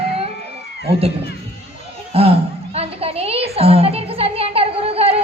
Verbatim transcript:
అందుకని సంధి అంటారు గురువు గారు.